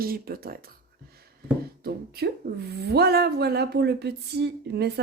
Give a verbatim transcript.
peut-être. Donc voilà, voilà pour le petit message.